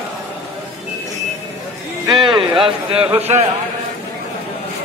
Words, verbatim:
Hey, that's the Hussein.